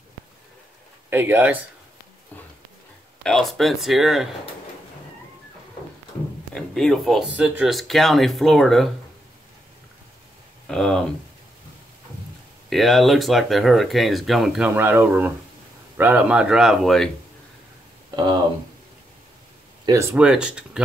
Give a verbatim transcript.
Hey guys, Al Spence here in beautiful Citrus County, Florida. Um, yeah, it looks like the hurricane is going to come right over, right up my driveway. Um, it switched.